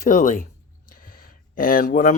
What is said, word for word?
Philly. And what I'm